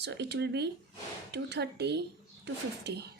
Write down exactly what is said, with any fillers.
So it will be two thirty to fifty.